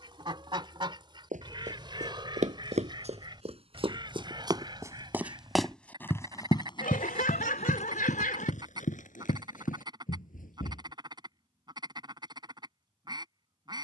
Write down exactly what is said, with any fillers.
(no speech)